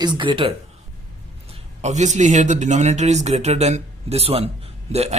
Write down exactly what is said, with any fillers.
is greater. Obviously here the denominator is greater than this one. The